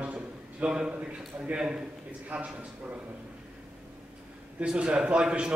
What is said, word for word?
Again, it's catchment. This was a fly fishing